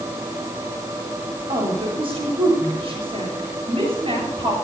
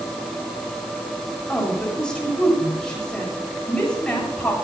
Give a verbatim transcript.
Oh, but Mister Wooten, she said, Miss Mapp